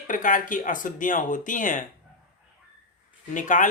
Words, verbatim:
प्रकार की अशुद्धियां होती हैं निकाल